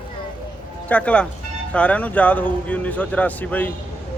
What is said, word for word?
ਚੱਕ ਲਾ। ਸਾਰਿਆਂ ਨੂੰ ਯਾਦ ਹੋਊਗੀ ਉੱਨੀ ਸੌ ਚੁਰਾਸੀ ਬਈ